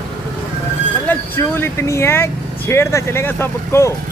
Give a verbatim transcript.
मतलब चूल इतनी है छेड़ता चलेगा सबको।